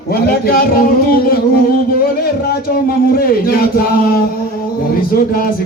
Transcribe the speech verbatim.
Wallagga roobuu bokkuu boolee irraa cooma muree nyaata. Garrisoo gaase.